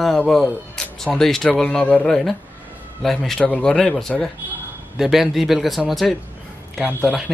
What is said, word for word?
अब सधैँ स्ट्रगल नगरेर हैन लाइफमा स्ट्रगल गर्नै पर्छ क्या। बिहानदेखि बेलुकासम्म चाहिँ काम त राख्नै